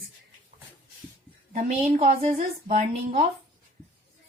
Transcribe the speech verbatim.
The main causes is burning of